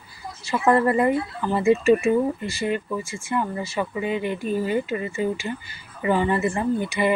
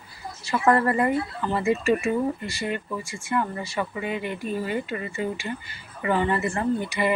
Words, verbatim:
সকালবেলায় আমাদের টোটো এসে পৌঁছেছে, আমরা সকলে রেডি হয়ে টোটোতে উঠে রওনা দিলাম মিঠাই